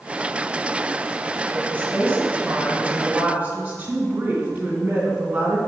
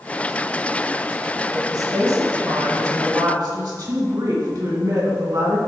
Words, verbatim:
But the space of time has elapsed too brief to admit of the latter